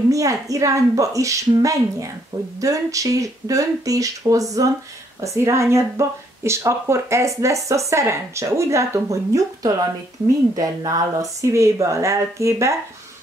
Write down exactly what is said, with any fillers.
milyen irányba is menjen, hogy döntsés, döntést hozzon az irányadba, és akkor ez lesz a szerencse. Úgy látom, hogy nyugtalanít minden nála a szívébe, a lelkébe,